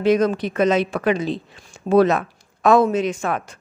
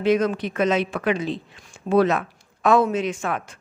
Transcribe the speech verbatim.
बेगम की कलाई पकड़ ली, बोला, आओ मेरे साथ।